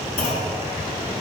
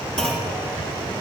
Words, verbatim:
(no speech)